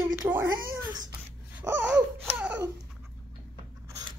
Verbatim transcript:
You throwing hands? Uh-oh, uh-oh.